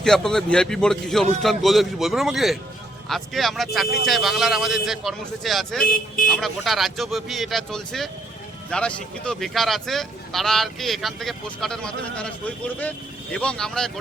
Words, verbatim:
কি আপনাদের ভিআইপি মোড়ে কিছু অনুষ্ঠান করলে কিছু বলবেন আমাকে? আজকে আমরা চাকরি চাই বাংলার আমাদের যে কর্মসূচি আছে, আমরা গোটা রাজ্যব্যাপী এটা চলছে। যারা শিক্ষিত বেকার আছে তারা আর কি এখান থেকে পোস্টকার্ডের মাধ্যমে তারা সই করবে এবং আমরা